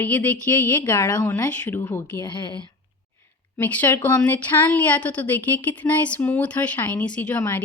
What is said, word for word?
ये देखिए ये गाढ़ा होना शुरू हो गया है। मिक्सचर को हमने छान लिया था, तो देखिए कितना स्मूथ और शाइनी सी जो हमारी